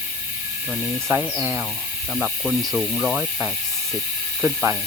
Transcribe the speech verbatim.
ตัวนี้ไซส์ แอล สำหรับคนสูงหนึ่งร้อยแปดสิบขึ้นไป